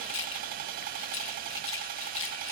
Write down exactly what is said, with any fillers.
(no speech)